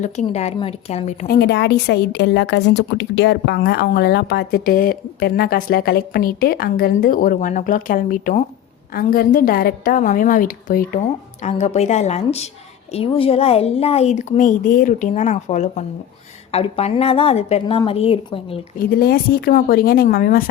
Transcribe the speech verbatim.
லுக்கு எங்கள் டேடி மாடி கிளம்பிட்டோம். எங்கள் டேடி சைட் எல்லா கசின்ஸும் குட்டி குட்டியாக இருப்பாங்க. அவங்களெல்லாம் பார்த்துட்டு பெருனா காசில் கலெக்ட் பண்ணிவிட்டு அங்கேருந்து ஒரு ஒன் ஓ கிளாக் கிளம்பிட்டோம். அங்கேருந்து டேரெக்டாக மம்மிமா வீட்டுக்கு போயிட்டோம். அங்கே போய் தான் லன்ச். யூஸ்வலாக எல்லா இதுக்குமே இதே ரொட்டீன் தான் நாங்கள் ஃபாலோ பண்ணுவோம். அப்படி பண்ணால் தான் அது பெருனா மாதிரியே இருக்கும் எங்களுக்கு. இதில் ஏன் சீக்கிரமாக போகிறீங்கன்னு எங்கள் மம்மிமா